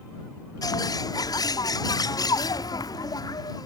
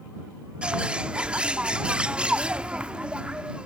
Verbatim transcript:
(no speech)